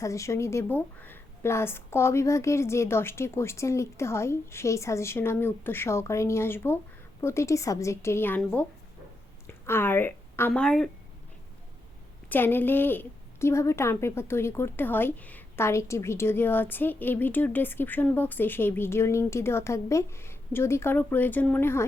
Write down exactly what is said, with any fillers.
সাজেশনই দেব, plus ক বিভাগের যে দশটি কোশ্চেন লিখতে হয় সেই সাজেশন আমি উত্তর সহকারে নিয়ে আসব, প্রতিটি সাবজেক্টেরই আনব। আর আমার চ্যানেলে কিভাবে টার্ম পেপার তৈরি করতে হয় তার একটি ভিডিও দেওয়া আছে, এই ভিডিওর ডেসক্রিপশন বক্সে সেই ভিডিও লিঙ্কটি দেওয়া থাকবে। যদি কারো প্রয়োজন মনে হয়